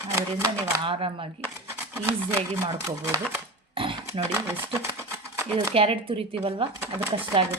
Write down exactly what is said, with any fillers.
ಅದರಿಂದ ನೀವು ಆರಾಮಾಗಿ ಈಸಿಯಾಗಿ ಮಾಡ್ಕೋಬೋದು. ನೋಡಿ ಎಷ್ಟು ಇದು ಕ್ಯಾರೆಟ್ ತುರಿತೀವಲ್ವ ಅದು ಕಷ್ಟ ಆಗುತ್ತೆ.